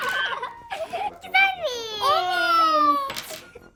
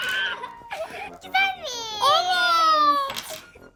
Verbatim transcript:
Güzelmiş. Evet.